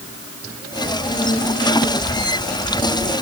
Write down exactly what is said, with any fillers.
(no speech)